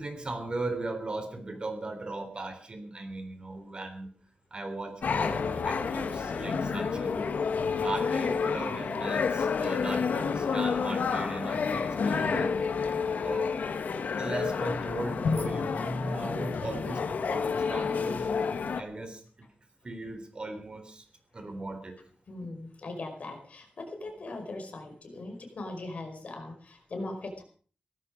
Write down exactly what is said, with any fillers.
think somewhere we have lost a bit of that raw passion. I mean, you know, when I watch cricket, it's like Sachin, that particular intense, uh, that Pakistan had played in against India. Uh, the less controlled, more, you know, uh, almost effortless matches. I guess it feels almost robotic. Hmm, I get that. But look at the other side too. I mean, technology has uh, democratized